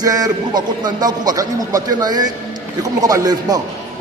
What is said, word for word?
pour bakote na ndako bakangi mutu bakena ye et comme le lèvement